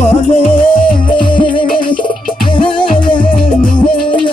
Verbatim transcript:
বলে